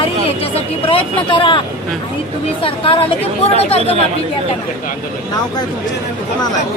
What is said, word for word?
याच्यासाठी प्रयत्न करा आणि तुम्ही सरकार आले की पूर्ण कर्जमाफी द्या. नाव काय तुमचं?